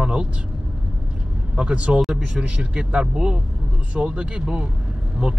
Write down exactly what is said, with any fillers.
McDonald. Bakın solda bir sürü şirketler. Bu soldaki bu motor